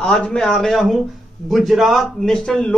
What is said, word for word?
आज मैं आ गया हूं गुजरात नेशनल